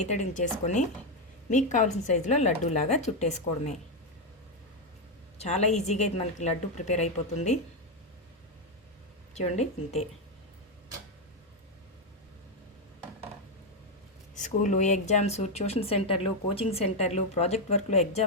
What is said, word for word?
ఇతడిని చేసుకొని మీకు కావాల్సిన సైజులో లడ్డూలాగా చుట్టేసుకోవడమే. చాలా ఈజీగా ఇది మనకి లడ్డు ప్రిపేర్ అయిపోతుంది. చూడండి ఇంతే. స్కూలు, ఎగ్జామ్స్, ట్యూషన్ సెంటర్లు, కోచింగ్ సెంటర్లు, ప్రాజెక్ట్ వర్క్లు, ఎగ్జామ్